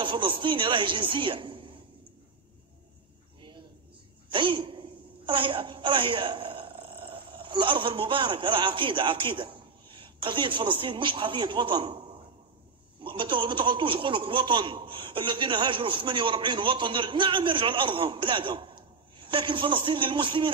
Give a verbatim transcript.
فلسطيني راهي جنسية. اي راهي راهي الارض المباركة، راهي عقيدة عقيدة. قضية فلسطين مش قضية وطن. ما تغلطوش يقول لك وطن، الذين هاجروا في ثمانية وأربعين وطن، نعم يرجعوا لأرضهم بلادهم، لكن فلسطين للمسلمين